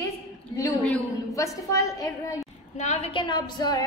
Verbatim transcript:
is blue. blue. First of all, now we can observe